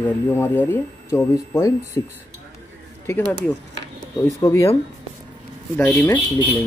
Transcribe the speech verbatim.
Value हमारी आ रही है चौबीस पॉइंट सिक्स। ठीक है साथियों, तो इसको भी हम डायरी में लिख लेंगे।